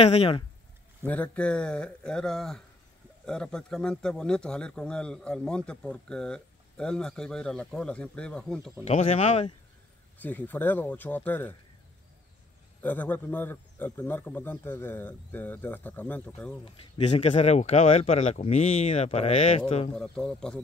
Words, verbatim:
Señor. Mire que era, era prácticamente bonito salir con él al monte porque él no es que iba a ir a la cola, siempre iba junto con él. ¿Cómo se llamaba? Sigifredo Ochoa Pérez. Ese fue el primer, el primer comandante de, de, de destacamento que hubo. Dicen que se rebuscaba él para la comida, para, para esto. Todo, para todo, para su